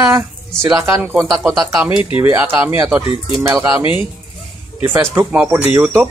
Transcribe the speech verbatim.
Silahkan kontak-kontak kami di W A kami atau di email kami, di Facebook maupun di YouTube.